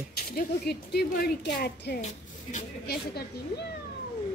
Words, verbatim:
देखो कितनी बड़ी कैट है, कैसे करती है।